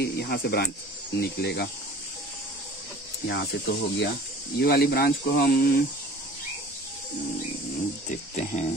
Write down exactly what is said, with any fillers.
यहाँ से ब्रांच निकलेगा, यहाँ से तो हो गया। ये वाली ब्रांच को हम देखते हैं।